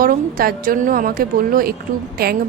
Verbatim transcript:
গরম, তার জন্য আমাকে বললো একটু ট্যাঙ্ক